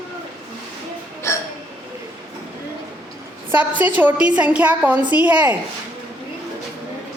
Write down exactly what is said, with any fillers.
सबसे छोटी संख्या कौन सी है?